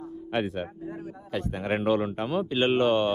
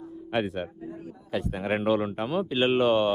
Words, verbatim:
అది సార్ ఖచ్చితంగా రెండు రోజులు ఉంటాము. పిల్లల్లో